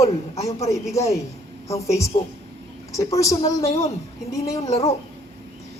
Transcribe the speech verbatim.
ayaw pa rin ibigay ang Facebook. Kasi personal na yun, hindi na yun laro.